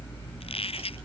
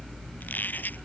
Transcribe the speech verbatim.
(no speech)